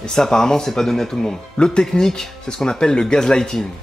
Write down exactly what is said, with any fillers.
Et ça apparemment c'est pas donné à tout le monde. L'autre technique, c'est ce qu'on appelle le gaslighting.